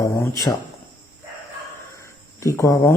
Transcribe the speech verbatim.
ပေါင်း၆ဒီကွာပေါင်း